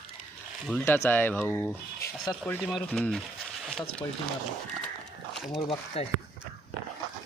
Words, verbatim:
उलटाच आहे भाऊ. असाच पलटी मारू. असाच पलटी मारू. समोर बघताय